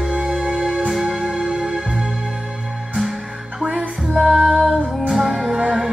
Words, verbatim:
with love, my love.